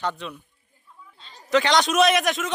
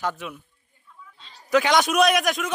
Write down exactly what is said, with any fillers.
সাতজন। তো খেলা শুরু হয়ে গেছে, শুরু